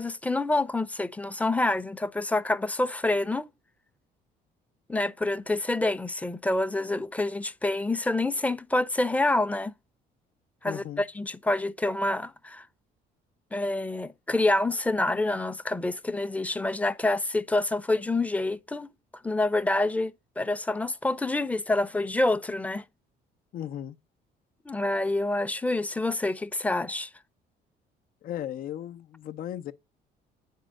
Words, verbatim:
coisas que não vão acontecer, que não são reais. Então a pessoa acaba sofrendo, né, por antecedência. Então, às vezes, o que a gente pensa nem sempre pode ser real, né? Às vezes a Uhum. gente pode ter uma. é, criar um cenário na nossa cabeça que não existe. Imaginar que a situação foi de um jeito, quando na verdade era só nosso ponto de vista, ela foi de outro, né? Uhum. Aí eu acho isso. E você, o que que você acha? É, eu vou dar um exemplo.